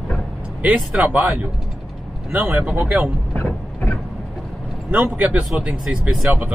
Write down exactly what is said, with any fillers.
esse trabalho não é para qualquer um. Não porque a pessoa tem que ser especial para